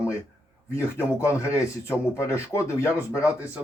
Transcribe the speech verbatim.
в їхньому конгресі цьому перешкодив, я розбиратися